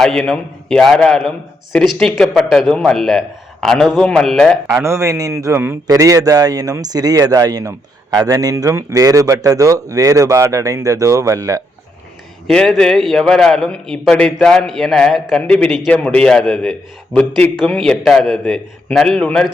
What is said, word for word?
ஆயினும் யாராலும் சிருஷ்டிக்கப்பட்டதும் அல்ல, அணுவும் அல்ல, அணுவெனின்றும் பெரியதாயினும் சிறியதாயினும் அதனின்றும் வேறுபட்டதோ வேறுபாடடைந்ததோ வல்ல. ஏது எவராலும் இப்படித்தான் என கண்டுபிடிக்க முடியாதது, புத்திக்கும் எட்டாதது, நல்லுணர்ச்சி